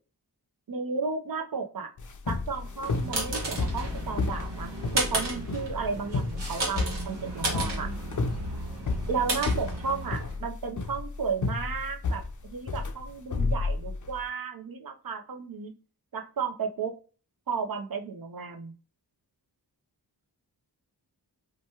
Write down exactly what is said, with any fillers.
ในรูปหน้าปกอะตั๊กจองห้องมันไม่ได้เขียนว่าห้องสแตนดาร์ดนะคือเขามีชื่ออะไรบางอย่างของเขาตามคอนเซ็ปต์ของเราค่ะแล้วหน้าปกช่องอะมันเป็นช่องสวยมากแบบที่แบบห้องดูใหญ่ดูกว้างที่ราคาเท่านี้ตั๊กจองไปปุ๊บพอวันไปถึงโรงแรม